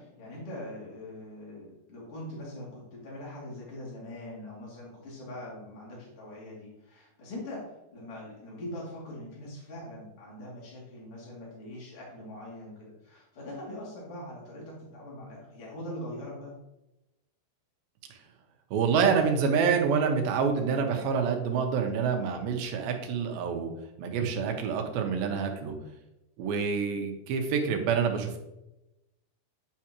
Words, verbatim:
يعني أنت آآ لو كنت مثلًا كنت بتعمل حاجة زي كده زمان أو مثلًا كنت لسه بقى ما عندكش التوعية دي، بس أنت لمّا لمّا جيت بقى تفكّر إن في ناس فعلًا عندها مشاكل مثلًا ما تلاقيش أكل معيّن وكده، فده كان بيأثّر بقى على طريقتك في التعامل مع الأكل؟ يعني هو ده اللي غيّرك بقى؟ والله أنا من زمان وأنا متعوّد إن أنا باحاول على قد ما أقدر إن أنا ما أعملش أكل أو ما أجيبش أكل أكتر من اللي أنا هاكله، وك فكرة بقى إن أنا باشوف